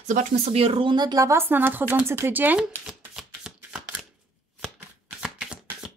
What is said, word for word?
Zobaczmy sobie runy dla Was na nadchodzący tydzień.